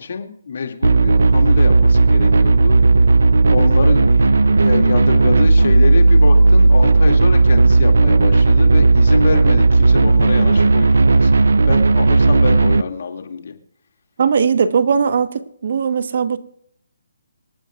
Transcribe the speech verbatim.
için mecbur bir hamle yapması gerekiyordu. Onların e, yadırgadığı şeyleri bir baktın altı ay sonra kendisi yapmaya başladı ve izin vermedi kimse onlara yanaşıp oturmasın. Ben alırsam ben oylarını alırım diye. Ama iyi de bu bana artık bu mesela bu